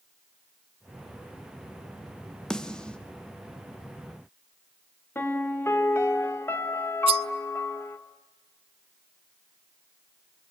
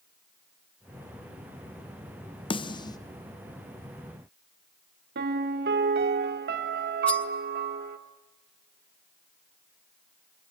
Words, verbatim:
(no speech)